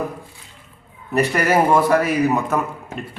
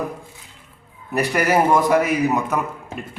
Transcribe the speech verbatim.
next అయితే ఇంకోసారి ఇది మొత్తం